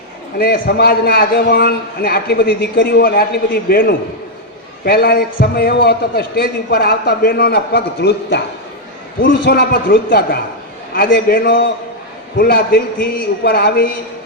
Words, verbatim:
અને સમાજના આગેવાન અને આટલી બધી દીકરીઓ અને આટલી બધી બહેનો, પહેલાં એક સમય એવો હતો કે સ્ટેજ ઉપર આવતા બહેનોના પગ ધ્રુજતા, પુરુષોના પગ ધ્રુજતા હતા. આજે બહેનો ખુલ્લા દિલથી ઉપર આવી